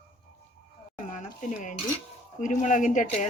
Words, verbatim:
മണത്തിന് വേണ്ടി കുരുമുളകിൻ്റെ ടേസ്റ്റ്